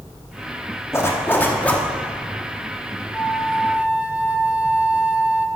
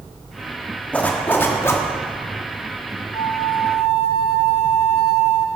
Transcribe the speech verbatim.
(no speech)